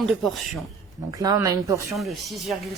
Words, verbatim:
de portion. Donc là, on a une portion de six virgule